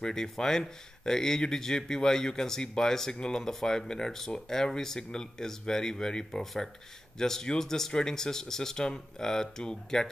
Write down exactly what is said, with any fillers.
pretty fine. uh, A U D J P Y, you can see buy signal on the five minute. So every signal is very very perfect. Just use this trading system uh, to get